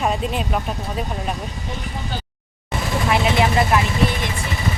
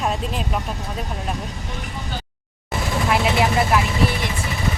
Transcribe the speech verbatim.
সারাদিনে ব্লগটা তোমাদের ভালো লাগবে। ফাইনালি আমরা গাড়ি পেয়ে গেছি।